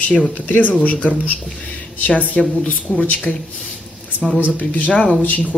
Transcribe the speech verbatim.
Вообще вот отрезала уже горбушку. Сейчас я буду с курочкой. С мороза прибежала, очень